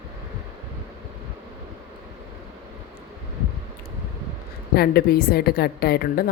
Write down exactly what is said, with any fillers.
രണ്ട് പീസായിട്ട് കട്ടായിട്ടുണ്ട്.